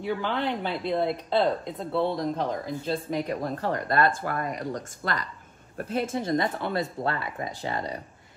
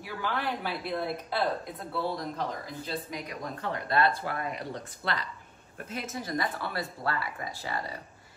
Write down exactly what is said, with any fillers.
Your mind might be like, oh, it's a golden color and just make it one color. That's why it looks flat. But pay attention, that's almost black, that shadow.